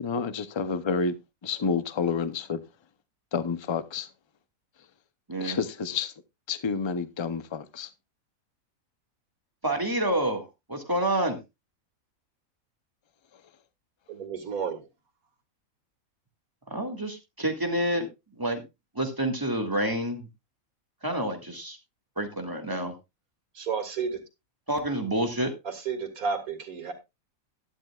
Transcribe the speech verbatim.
No, I just have a very small tolerance for dumb fucks. Mm. Because there's just too many dumb fucks. Farito, what's going on? This morning. I'm just kicking it, like listening to the rain. Kind of like just sprinkling right now. So I see the... Talking to bullshit. I see the topic he had.